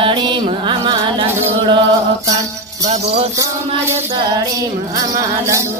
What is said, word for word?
तळीम आम्हाला धुळो काढ बाबू तू माझ्या तळीम आम्हाला